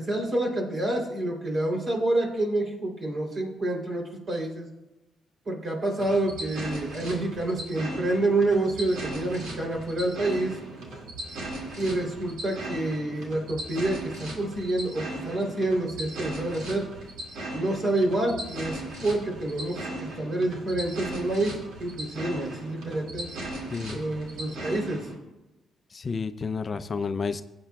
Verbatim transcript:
Esas son las cantidades y lo que le da un sabor aquí en México que no se encuentra en otros países, porque ha pasado que hay mexicanos que emprenden un negocio de comida mexicana fuera del país y resulta que la tortilla que están consiguiendo o que están haciendo, si es que lo saben hacer, no sabe igual, y es porque tenemos estándares diferentes en el maíz, inclusive el maíz es diferente sí. en los países. Sí, tienes razón, el maíz